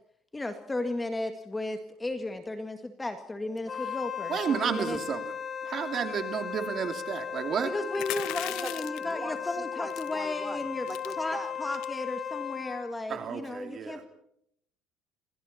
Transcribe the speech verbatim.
you know, thirty minutes with Adrian, thirty minutes with Bex, thirty minutes with Wilford. Wait a minute, I'm missing something. How's that no different than a stack? Like what? Because when you're running and you got your phone tucked away in your crotch pocket or somewhere, like, oh, okay, you know, you yeah. can't